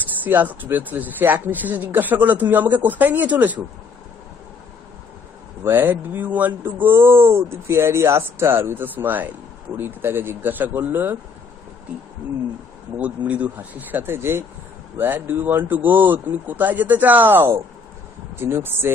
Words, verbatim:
She asked breathlessly. সে এক নিঃশ্বাসে জিজ্ঞাসা করলো, তুমি আমাকে কোথায় নিয়ে চলেছো? Where do you want to go? The fairy asked her with a smile. পরীটি তাকে জিজ্ঞাসা করলো একটি বহুত মৃদু হাসির সাথে যে Where do you want to go? তুমি কোথায় যেতে চাও? Chinook said